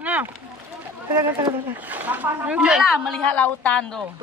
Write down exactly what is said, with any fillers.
Mira, melihat lautan tuh.